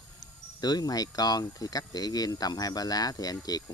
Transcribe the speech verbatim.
Tưới mai con khi cắt tỉa ghim tầm hai ba lá thì anh chị cũng